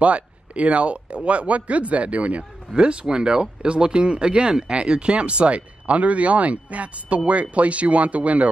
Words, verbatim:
But, you know, what, what good's that doing you? This window is looking, again, at your campsite, under the awning. That's the way, place you want the window.